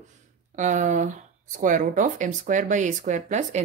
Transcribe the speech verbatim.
uh, square root of m square by a square plus n